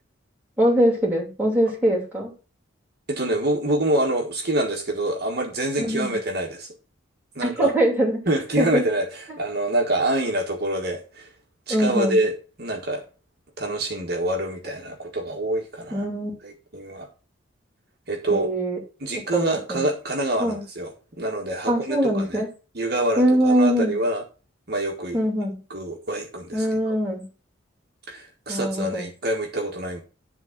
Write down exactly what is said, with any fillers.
温泉好きです。温泉好きですか？えっとね、僕、僕もあの、好きなんですけど、あんまり全然極めうん。てないです。なんか、はいじゃない。極めてない。あの、なんか安易なところで、近場うんうん。で、なんか、楽しんで終わるみたいなことが多いかな、うん。最近は。えっえと、ー、結実家がかが構、神奈川なんではい。すよ。なので、あ、箱根そうなとかね、んですね。湯河う原とかあの辺りんうんは、まあよく行うん。うんくは行くんでうん。すけど、うん。な草津はね、るほど。一回も行ったことない